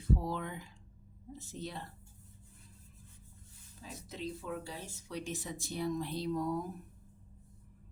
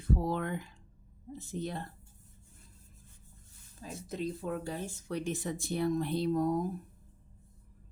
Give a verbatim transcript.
four. Siya. five three four guys. Pwede sad siyang mahimong